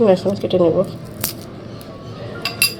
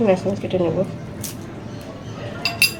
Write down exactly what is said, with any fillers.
ম্যাশিং কেটে নেব।